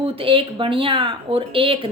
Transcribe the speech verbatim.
एक बढ़िया और एक